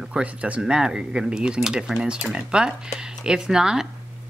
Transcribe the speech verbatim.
Of course, it doesn't matter. You're going to be using a different instrument. But if not,